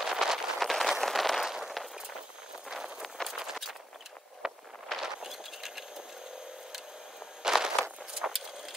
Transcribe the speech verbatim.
(no speech)